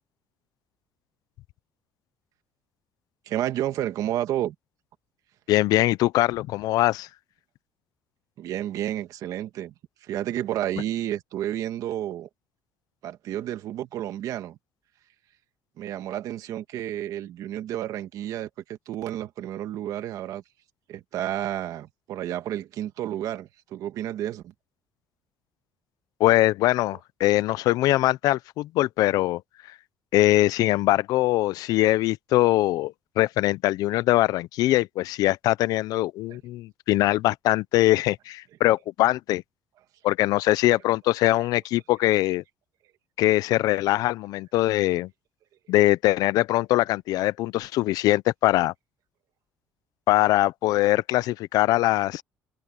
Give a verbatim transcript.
¿Qué más, Jonfer? ¿Cómo va todo? Bien, bien. ¿Y tú, Carlos, cómo vas? Bien, bien, excelente. Fíjate que por ahí estuve viendo partidos del fútbol colombiano. Me llamó la atención que el Junior de Barranquilla, después que estuvo en los primeros lugares, ahora está por allá por el quinto lugar. ¿Tú qué opinas de eso? Pues bueno, eh, no soy muy amante al fútbol, pero eh, sin embargo sí he visto referente al Junior de Barranquilla y pues sí está teniendo un final bastante preocupante, porque no sé si de pronto sea un equipo que, que se relaja al momento de, de tener de pronto la cantidad de puntos suficientes para, para poder clasificar a las